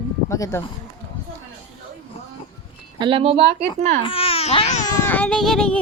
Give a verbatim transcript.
Bakit to? Alam mo bakit na? Ah,